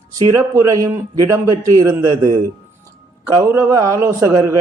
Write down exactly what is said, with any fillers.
சிறப்புரையும் இடம்பெற்று இருந்தது. கௌரவ ஆலோசகர்கள்